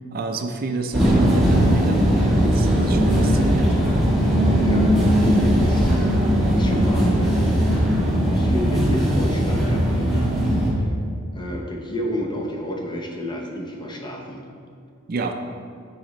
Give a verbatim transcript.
Äh, so vieles in das ist schon faszinierend. Äh, Regierung und auch die Autohersteller sind nicht verschlafen. Ja.